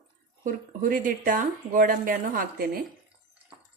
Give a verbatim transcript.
ಹುರಿದಿಟ್ಟ ಗೋಡಂಬಿಯನ್ನು ಹಾಕ್ತೇನೆ.